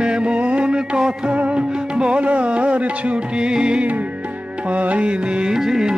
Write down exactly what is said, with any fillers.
এমন কথা বলার ছুটি পাইনি যে